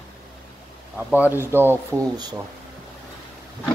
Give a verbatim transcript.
I bought this dog food, so